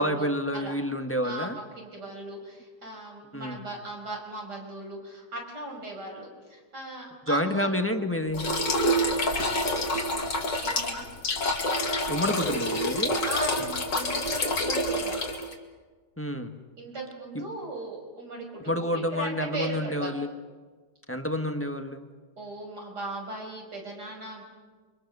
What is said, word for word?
బాబాయ్ పిల్లలు అలా. వీళ్ళు ఆ! ఉండేవాళ్ళా? పక్కింటి వాళ్ళు ఆహ్, మన హ్మ్. బ ఆహ్, బ మా బంధువులు అట్లా ఉండేవాళ్ళు. ఆహ్, జాయింట్ అందులో ఫ్యామిలీనా ఏంటి మీది? ఏంటండి? ఉమ్మడి కుటుంబమా మీది? ఆ! ఉమ్మడి ఉమ్మడి కుటుంబం. హ్మ్. ఇంతకు ముందు ఇప్ ఉమ్మడి ఉమ్మడి కుటుంబం. కుటుంబం అంటే ఇప్పుడంటే వేరు ఎంతమంది పడ్డాం. ఉండేవాళ్ళు? ఎంతమంది ఉండేవాళ్ళు? ఓహ్! మా బాబాయి, పెదనాన్న